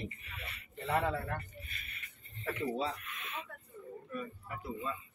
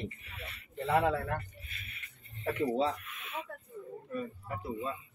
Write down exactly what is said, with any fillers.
เป็นร้านอะไรนะกระจูอ่ะเออกระจูอ่ะ